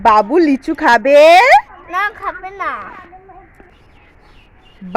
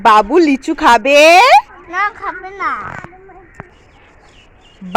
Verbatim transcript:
বাবু লিচু খাবে না? খাবে না।